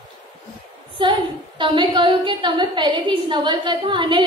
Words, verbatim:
sir, તમે કહ્યું કે તમે પહેલેથી જ નવલકથા અને